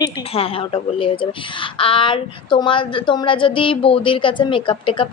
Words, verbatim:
হ্যাঁ হ্যাঁ ওটা বললেই হয়ে যাবে। আর তোমার তোমরা যদি বৌদির কাছে মেকআপ টেকআপ